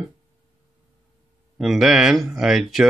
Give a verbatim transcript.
and then I just